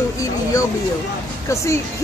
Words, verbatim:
eating your meal. Cause see.